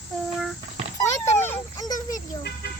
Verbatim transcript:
Or wait a minute in the video.